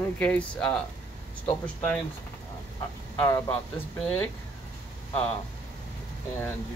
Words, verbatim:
In any case, uh, Stolpersteins are about this big, uh, and